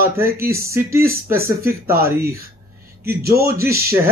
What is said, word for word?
बात है कि सिटी स्पेसिफिक तारीख कि जो जिस शहर